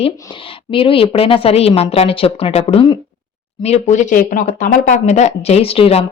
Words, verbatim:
మీరు ఎప్పుడైనా సరే ఈ మంత్రాన్ని చెప్పుకునేటప్పుడు మీరు పూజ చేయకపోయినా ఒక తమలపాకు మీద జై శ్రీరామ్